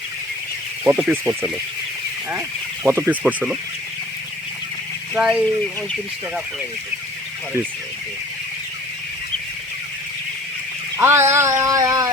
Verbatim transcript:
কত পিস করছিল? হ্যাঁ, কত পিস করছিল? প্রায় উনত্রিশ টাকা পড়ে গেছে পিস। আয় আয় আয় আয়